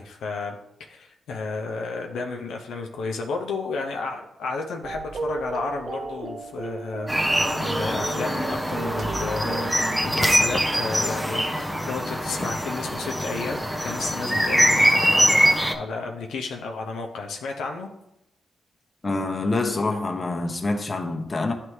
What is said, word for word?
ف آه، ده من الافلام الكويسه برضو يعني. ع- عاده بحب اتفرج على عربي برضو في آه، الافلام اكتر من ال- من المسلسلات. آه، يعني لو انت تسمع فيلم اسمه ست ايام، كان لسه نازل تقريبا على على ابلكيشن او على موقع، سمعت عنه؟ آه لا الصراحة ما سمعتش عنه. انت انا